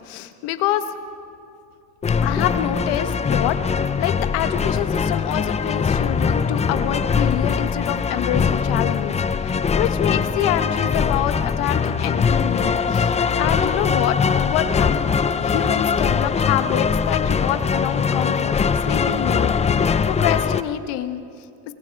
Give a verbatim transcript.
Because I have noticed what like the education system also trains children to avoid failure instead of embracing challenges, which makes the entries about adapting and improving. And you know what? What happens? Humans develop habits that revolve around compromise, procrastinating,